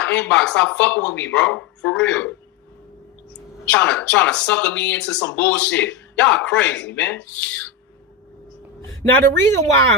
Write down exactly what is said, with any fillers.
inbox. Stop fucking with me, bro. For real. Trying to trying to sucker me into some bullshit. Y'all crazy, man. Now the reason why